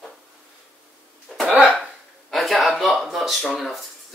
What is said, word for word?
Alright. I can't, I'm not, I'm not strong enough to